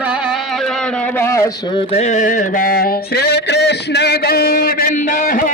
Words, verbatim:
Narayan Vasudev Shri Krishna Govind.